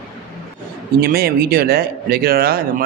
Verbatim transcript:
இனிமேல் என் வீடியோவில் ரெகுலராக இந்த மாதிரி